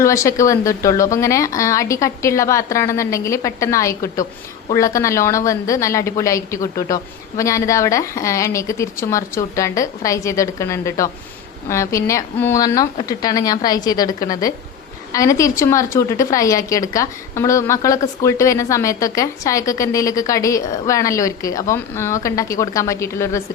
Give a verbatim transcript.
ഉൾവശമൊക്കെ വെന്തിട്ടുള്ളൂ. അപ്പം ഇങ്ങനെ അടി കട്ടിയുള്ള പാത്രമാണെന്നുണ്ടെങ്കിൽ പെട്ടെന്ന് ആയി കിട്ടും. ഉള്ളൊക്കെ നല്ലോണം വെന്ത് നല്ല അടിപൊളിയായിട്ട് കിട്ടും കേട്ടോ. അപ്പോൾ ഞാനിത് അവിടെ എണ്ണയ്ക്ക് തിരിച്ചു മറിച്ചു വിട്ടാണ്ട് ഫ്രൈ ചെയ്തെടുക്കുന്നുണ്ട് കേട്ടോ. പിന്നെ മൂന്നെണ്ണം ഇട്ടിട്ടാണ് ഞാൻ ഫ്രൈ ചെയ്തെടുക്കുന്നത്. അങ്ങനെ തിരിച്ചും മറിച്ചു വിട്ടിട്ട് ഫ്രൈ ആക്കി എടുക്കുക. നമ്മൾ മക്കളൊക്കെ സ്കൂളിൽ വരുന്ന സമയത്തൊക്കെ ചായക്കൊക്കെ എന്തെങ്കിലുമൊക്കെ കടി വേണമല്ലോ അവർക്ക്. അപ്പം ഒക്കെ ഉണ്ടാക്കി കൊടുക്കാൻ പറ്റിയിട്ടുള്ളൊരു റെസിപ്പി